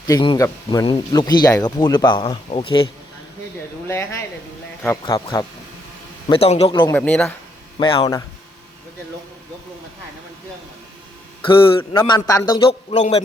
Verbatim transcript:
จริงกับเหมือนลูกพี่ใหญ่เขาพูดหรือเปล่าอ่ะโอเคเดี๋ยวดูแลให้เดี๋ยวดูแลครับครับครับไม่ต้องยกลงแบบนี้นะไม่เอานะมันจะลงยกลงมาถ่ายน้ำมันเครื่องคือน้ำมันตันต้องยกลงแบบ